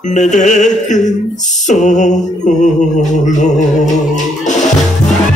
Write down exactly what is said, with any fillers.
me dejen solo.